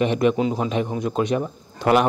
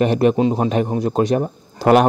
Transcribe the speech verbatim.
হেতু কোন দুখন ঠাইক সংযোগ কৰিছে বা থলা